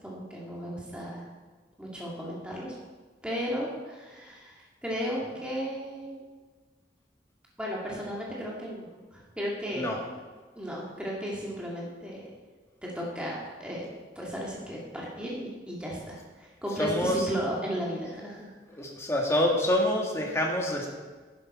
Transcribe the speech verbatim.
como que no me gusta mucho comentarlos, pero creo que, bueno, personalmente creo que no. Creo No. que no, creo que simplemente te toca, eh, pues ahora sí que partir y, y ya está. Cumples tu Somos, ciclo en la vida. o sea, so- somos, dejamos de,